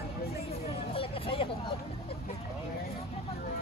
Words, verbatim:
Talaga kayo.